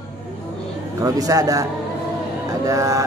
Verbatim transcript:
Kalau bisa ada ada